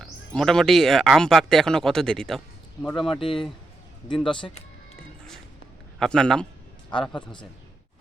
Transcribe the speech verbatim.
মোটামুটি আম পাকতে এখনো কত দেরি? তাও মোটামুটি দিন দশেক। আপনার নাম? আরাফাত হোসেন।